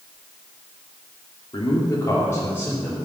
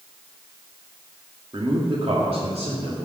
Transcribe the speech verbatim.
Remove the cause and symptom.